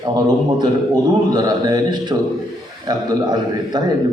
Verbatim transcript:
আমার উম্মতের ওদুল যারা ন্যায়নিষ্ঠ একদল আসবে, তারাই